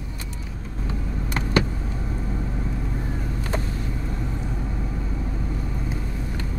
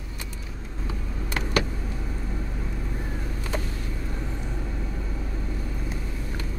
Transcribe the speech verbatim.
(no speech)